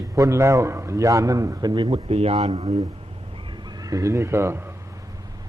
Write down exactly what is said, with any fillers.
พ้นแล้วญาณนั้นเป็นวิมุตติญาณทีนี้ก็